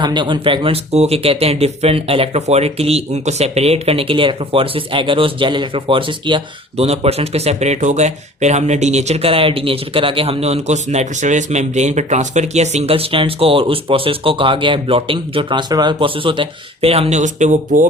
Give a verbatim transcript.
हमने उन फ्रेगमेंट्स को क्या कहते हैं डिफरेंट इलेक्ट्रोफोरेटिकली उनको सेपरेट करने के लिए इलेक्ट्रोफोरेसिस एगरोस जेल इलेक्ट्रोफोरेसिस किया, दोनों पर्सन्स के सेपरेट हो गए। फिर हमने डीनेचर कराया, डीनेचर करा के हमने उनको नाइट्रोसेलुलर मेम्ब्रेन पे ट्रांसफर किया सिंगल स्ट्रैंड्स को, और उस प्रोसेस को कहा गया है ब्लॉटिंग, जो ट्रांसफर वाला प्रोसेस होता है। फिर हमने उस पर वो प्रोब